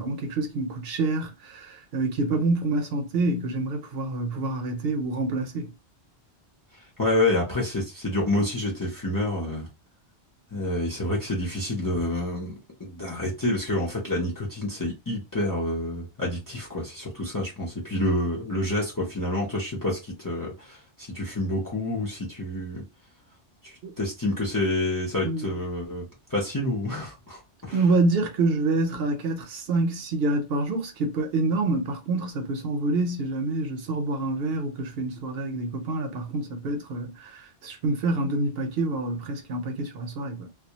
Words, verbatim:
Vraiment quelque chose qui me coûte cher, heu, qui est pas bon pour ma santé et que j'aimerais pouvoir, heu, pouvoir arrêter ou remplacer. Ouais, ouais, après c'est c'est dur. Moi aussi j'étais fumeur, heu heu et c'est vrai que c'est difficile de, hem, d'arrêter parce qu'en fait la nicotine c'est hyper, heu, addictif quoi, c'est surtout ça je pense et puis le le geste quoi finalement. Toi je sais pas ce qui te si tu fumes beaucoup ou si tu tu tu estimes que c'est ça va être, Mmh. heu, facile ou? On va dire que je vais être à quatre cinq cigarettes par jour, ce qui est pas énorme. Par contre, ça peut s'envoler si jamais je sors boire un verre ou que je fais une soirée avec des copains. Là, par contre, ça peut être, heu, je peux me faire un demi paquet, voire, heu, presque un paquet sur la soirée, quoi.